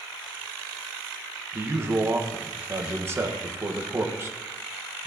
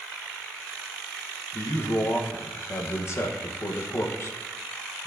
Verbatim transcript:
The usual offering had been set before the corpse,